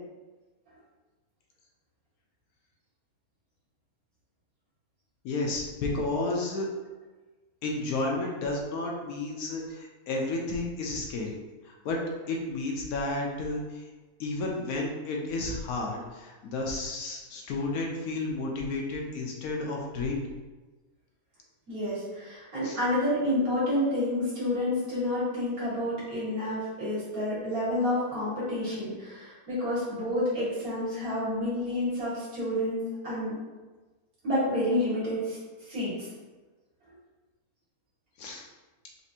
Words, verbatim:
Yes, because enjoyment does not means everything is scary, but it means that uh, even when it is hard, the s- student feel motivated instead of drained. and another important thing students do not think about enough is the level of competition because both exams have millions of students and but very limited s- seats.